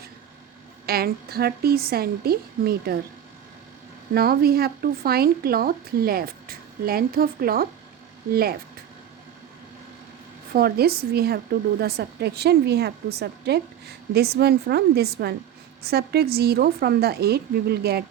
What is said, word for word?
and thirty centimeter. Now we have to find cloth left, length of cloth left. For this we have to do the subtraction. We have to subtract this one from this one. Subtract zero from the eight, we will get